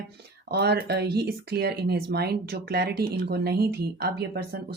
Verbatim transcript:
और he is clear in his mind. जो clarity इनको नहीं थी, अब ये पर्सन